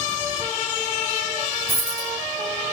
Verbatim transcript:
(no speech)